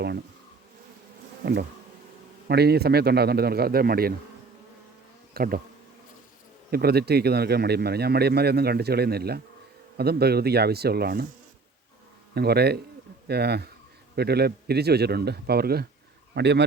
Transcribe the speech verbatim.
ആണ്. ഉണ്ടോ മടിയൻ ഈ സമയത്തുണ്ടാകുന്നുണ്ട് നടക്കുക. അതേ മടിയൻ കേട്ടോ. ഈ പ്രൊജക്റ്റ് നിൽക്കുന്ന നടക്കാൻ മടിയന്മാരെ ഞാൻ മടിയന്മാരെ ഒന്നും കണ്ടിച്ച് കളയുന്നില്ല. അതും പ്രകൃതിക്ക് ആവശ്യമുള്ളതാണ്. ഞാൻ കുറേ വീട്ടുകളെ പിരിച്ചു വെച്ചിട്ടുണ്ട്. അപ്പോൾ അവർക്ക് മടിയന്മാർ